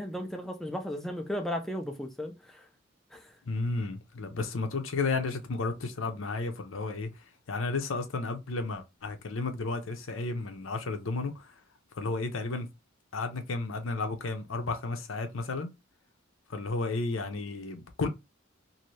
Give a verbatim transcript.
لدرجه انا خلاص مش بحفظ اسامي وكده، بلعب فيها وبفوز فاهم. امم لا بس ما تقولش كده يعني، عشان انت ما جربتش تلعب معايا، فاللي هو ايه يعني، انا لسه اصلا قبل ما هكلمك دلوقتي لسه قايم من عشرة دومينو. فاللي هو ايه تقريبا قعدنا كام، قعدنا نلعبه كام اربع خمس ساعات مثلا. فاللي هو ايه يعني كل